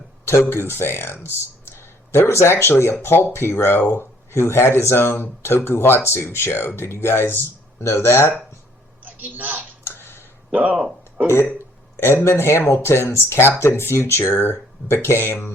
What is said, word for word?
Toku fans. There was actually a pulp hero who had his own Tokuhatsu show. Did you guys know that? I did not. No. It Edmund Hamilton's Captain Future became